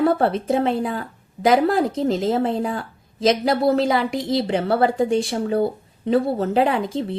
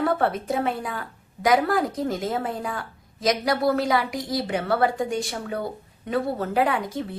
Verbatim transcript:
పరమ పవిత్రమైన ధర్మానికి నిలయమైన యజ్ఞభూమి లాంటి ఈ బ్రహ్మవర్త దేశంలో నువ్వు ఉండడానికి